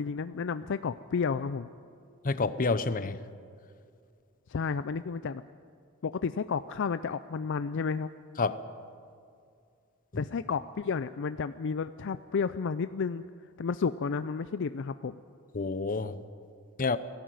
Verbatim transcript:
จริงๆนะแนะนำไส้กรอกเปรี้ยวครับผมไส้กรอกเปรี้ยวใช่ไหมใช่ครับอันนี้คือมันจะแบบปกติไส้กรอกข้าวมันจะออกมันๆใช่ไหมครับครับแต่ไส้กรอกเปรี้ยวเนี่ยมันจะมีรสชาติเปรี้ยวขึ้นมานิดนึงแต่มันสุกก่อนนะมันไม่ใช่ดิบนะครับผมโหเนี่ย